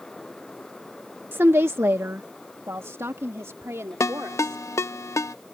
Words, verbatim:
Some days later, while stalking his prey in the forest,